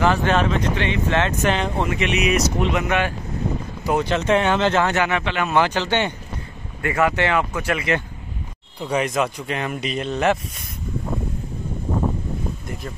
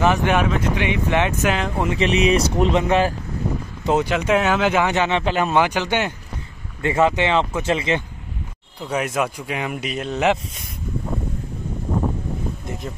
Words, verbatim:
राज बिहार में जितने ही फ्लैट्स हैं उनके लिए स्कूल बन रहा है, तो चलते हैं, हमें जहाँ जाना है पहले हम वहाँ चलते हैं, दिखाते हैं आपको चल के। तो गाइस आ चुके हैं हम डी एल एफ, देखिए